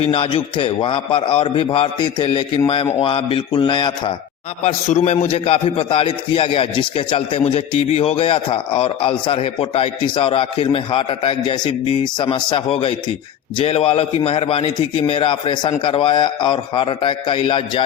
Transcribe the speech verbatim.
नाजुक थे, वहाँ पर और भी भारतीय थे, लेकिन मैं वहाँ बिल्कुल नया था। वहाँ पर शुरू में मुझे काफी प्रताड़ित किया गया, जिसके चलते मुझे टीबी हो गया था और अल्सर, हेपेटाइटिस और आखिर में हार्ट अटैक जैसी भी समस्या हो गई थी। जेल वालों की मेहरबानी थी कि मेरा ऑपरेशन करवाया और हार्ट अटैक का इलाज जारी